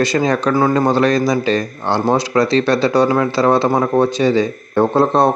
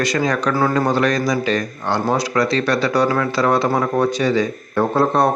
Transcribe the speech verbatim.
question ఎక్కడి నుండి మొదలైందంటే almost ప్రతి పెద్ద టోర్నమెంట్ తర్వాత మనకు వచ్చేదే యువకులకు